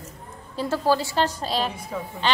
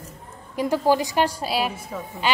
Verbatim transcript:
কিন্তু পরিষ্কার